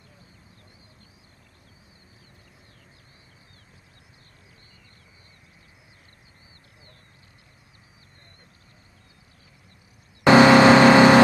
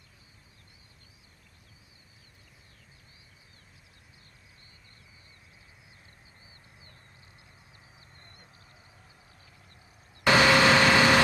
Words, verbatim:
(no speech)